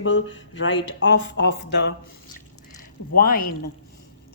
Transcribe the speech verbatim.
right off of the wine.